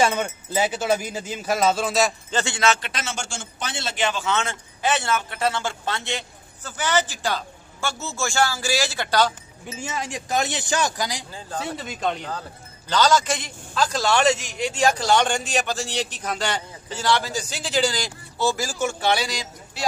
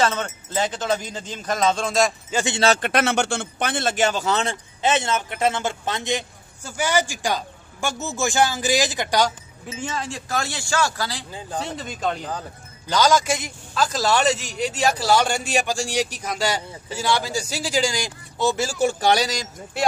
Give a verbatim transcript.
जानवर लैके थोड़ा वीर नदीम खल हाजिर होंदा है ते असीं जनाब कट्टा नंबर तुहानूं पांच लग्या वखाण ए जनाब कट्टा नंबर पांच सफेद चिट्टा बग्गू गोशा अंग्रेज कट्टा बिल्लियां इंदियां कालियां शाह अखां ने सिंह भी कालियां लाल अख है जी अख लाल है जी एदी अख लाल रहिंदी है पता नहीं ये की खांदा है ते जनाब इंदे सिंह जिहड़े ने ओ बिल्कुल काले ने।